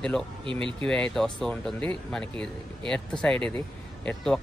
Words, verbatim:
ఇందులో ఈ మిల్కీ వే అయితే వస్తూ ఉంటుంది మనకి ఎర్త్ సైడ్. ఇది ఎర్త్